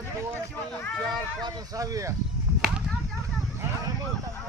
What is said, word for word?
दोन तीन चार पाच सहाव्या